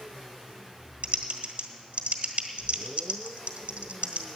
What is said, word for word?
(no speech)